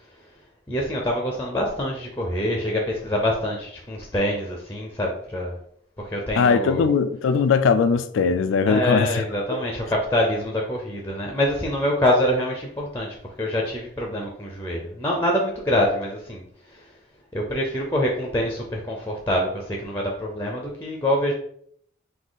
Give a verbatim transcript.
E assim, eu tava gostando bastante de correr, cheguei a pesquisar bastante, tipo uns tênis assim, sabe, pra... Porque eu Ai, todo, tenho. mundo- todo mundo acaba nos tênis, né? Quando É, começa. exatamente, é o capitalismo da corrida, né? Mas assim, no meu caso era realmente importante, porque eu já tive problema com o joelho. Não, nada muito grave, mas assim, eu prefiro correr com um tênis super confortável, que eu sei que não vai dar problema, do que igual eu vejo